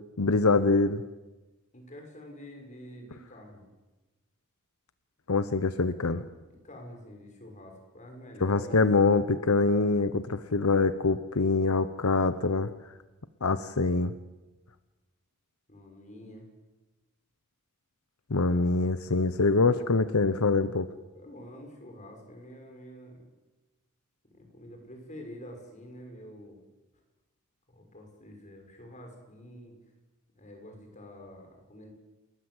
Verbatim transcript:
Brisadeiro. Em questão de, de, de carne. Como assim, questão de carne? De carne, assim, de churrasco. As melhores. Churrasquinho é bom, picanha, contrafilé, cupim, alcatra, acém, Maminha. maminha, assim. Você gosta? Como é que é? Me fala aí um pouco. Eu amo churrasco, é minha, minha, minha comida preferida, assim, né? Meu. Como eu posso dizer? O churrasquinho. É, eu gosto de estar comendo